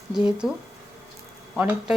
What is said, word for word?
যেহেতু অনেকটা